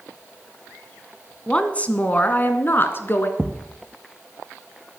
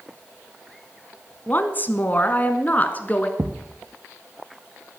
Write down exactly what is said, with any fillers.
Once more, I am not going...